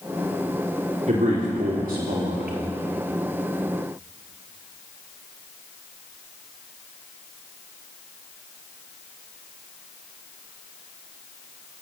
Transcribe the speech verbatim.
A brief pause followed.